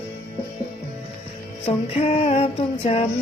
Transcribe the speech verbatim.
สองแคบต้องจำ